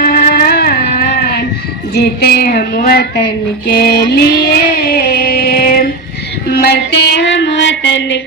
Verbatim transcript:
जीते हम वतन के लिए, मरते हम वतन